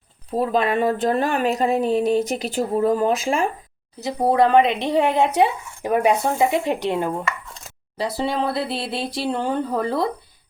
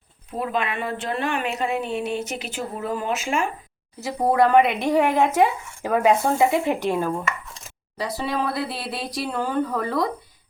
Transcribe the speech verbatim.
পুর বানানোর জন্য আমি এখানে নিয়ে নিয়েছি কিছু গুঁড়ো মশলা। যে পুর আমার রেডি হয়ে গেছে, এবার বেসনটাকে ফেটিয়ে নেব। বেসনের মধ্যে দিয়ে দিয়েছি নুন, হলুদ